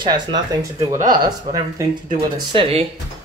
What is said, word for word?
has nothing to do with us, but everything to do with the city.